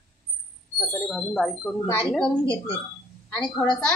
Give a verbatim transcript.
मसाले भाजून बारीक करून बारीक करून घेतले आणि थोडासा